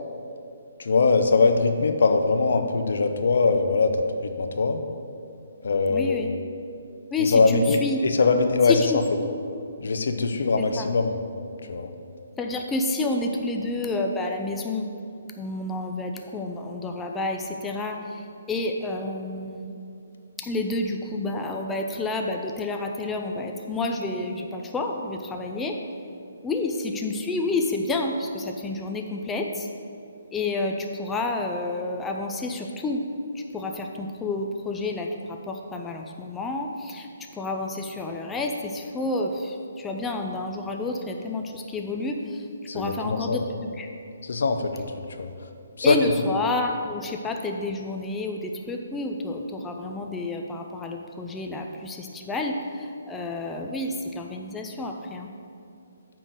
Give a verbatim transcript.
Tu vois, ça va être rythmé par vraiment un peu déjà toi, euh, voilà, t'as ton rythme à toi. Oui, oui. Euh, et Oui, ça si va tu me m'aider. suis. Et ça va m'aider. Ouais, Si c'est tu ça me en fait. suis, Je vais essayer de te suivre un c'est ça. maximum. Tu vois. C'est-à-dire que si on est tous les deux euh, bah, à la maison, on en, bah, du coup on, on dort là-bas, et cetera. Et euh, les deux, du coup, bah, on va être là, bah, de telle heure à telle heure, on va être. Moi, je vais, j'ai pas le choix, je vais travailler. Oui, si tu me suis, oui, c'est bien, parce que ça te fait une journée complète. Et euh, tu pourras euh, avancer sur tout. Tu pourras faire ton pro- projet là qui te rapporte pas mal en ce moment. Tu pourras avancer sur le reste. Et s'il faut, euh, tu vois bien, d'un jour à l'autre, il y a tellement de choses qui évoluent. Tu C'est pourras faire exactement encore ça. d'autres trucs. C'est ça en fait le truc, tu vois. C'est pour ça Et le que. soir, ou je sais pas, peut-être des journées ou des trucs, oui, où tu auras vraiment des, euh, par rapport à l'autre projet là, plus estival. Euh, oui, c'est de l'organisation après, hein.